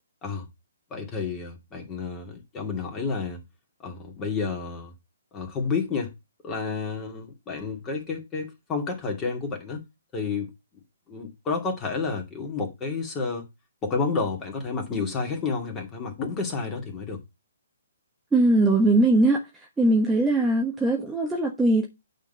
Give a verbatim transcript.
Ờ, vậy thì, ờ, bạn, ờ, cho mình hỏi là, ờ, bây giờ, ờ, không biết nha, là bạn cái cái cái phong cách thời trang của bạn á, thì, ừm, đó có thể là, kiểu, một cái sơ một cái món đồ bạn có thể mặc nhiều size khác nhau hay bạn phải mặc đúng cái size đó thì mới được? Ừm, đối với mình á, thì mình thấy là thực ra cũng rất là tùy.